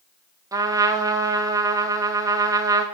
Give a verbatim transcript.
(no speech)